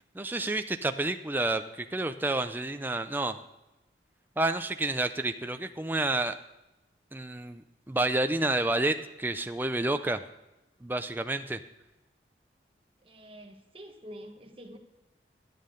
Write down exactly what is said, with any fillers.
No sé si viste esta película que creo que está Evangelina. No. Ah, no sé quién es la actriz, pero que es como una mm, bailarina de ballet que se vuelve loca, básicamente. El cisne, el cisne.